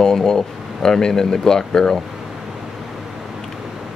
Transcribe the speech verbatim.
Lone Wolf, I mean in the Glock barrel.